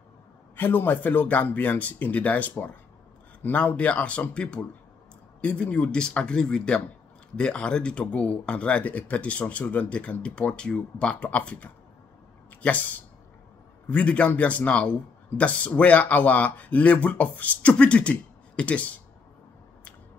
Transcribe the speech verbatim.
Hello, my fellow Gambians in the diaspora. Now there are some people, even you disagree with them, they are ready to go and write a petition so that they can deport you back to Africa. Yes, we the Gambians now, that's where our level of stupidity it is.